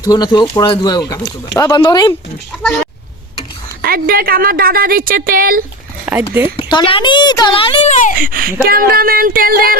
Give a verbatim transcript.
তো না তো পড়া দুয়া কাটা তো আ বন্ধ রিম আই দেখ আমার দাদা দিচ্ছে তেল আই দে তো নানি তো নানি রে ক্যামেরাম্যান তেল দে